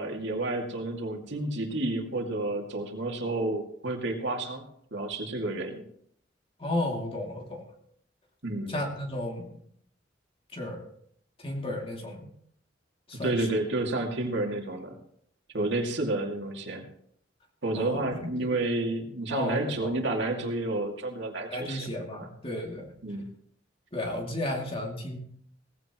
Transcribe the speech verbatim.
呃，野外走那种荆棘地或者走什么的时候会被刮伤，主要是这个原因。哦，我懂了，我懂了，像嗯，那种就是 timber 那种算是。对对对，就像 Timber 那种的，就类似的那种鞋。否则的话，哦，因为你像篮球，哦，你打篮球也有专门的篮篮球球鞋嘛。鞋嘛，对对对。嗯，对啊，我之前还想听，